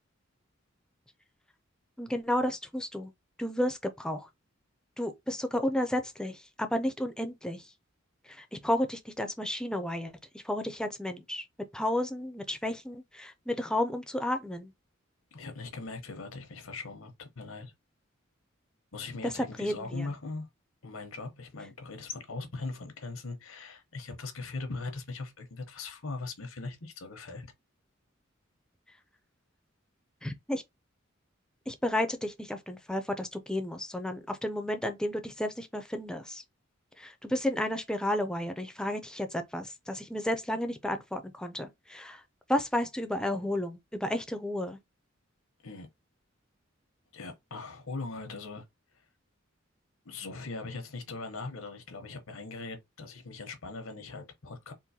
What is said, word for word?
Und genau das tust du. Du wirst gebraucht. Du bist sogar unersetzlich, aber nicht unendlich. Ich brauche dich nicht als Maschine, Wyatt. Ich brauche dich als Mensch. Mit Pausen, mit Schwächen, mit Raum, um zu atmen. Ich habe nicht gemerkt, wie weit ich mich verschoben habe. Tut mir leid. Muss ich mir jetzt Deshalb irgendwie reden Sorgen wir. machen um meinen Job? Ich meine, du redest von Ausbrennen von Grenzen. Ich habe das Gefühl, du bereitest mich auf irgendetwas vor, was mir vielleicht nicht so gefällt. Ich, ich bereite dich nicht auf den Fall vor, dass du gehen musst, sondern auf den Moment, an dem du dich selbst nicht mehr findest. Du bist in einer Spirale, Wyatt, und ich frage dich jetzt etwas, das ich mir selbst lange nicht beantworten konnte. Was weißt du über Erholung, über echte Ruhe? Hm. Ja, Erholung halt, also so viel habe ich jetzt nicht drüber nachgedacht. Ich glaube, ich habe mir eingeredet, dass ich mich entspanne, wenn ich halt Podca